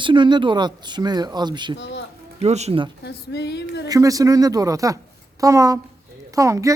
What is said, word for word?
Kümesin önüne doğru at Sümeyye az bir şey. Baba. Görsünler. Kümesin önüne doğru at ha. Tamam. Tamam gel.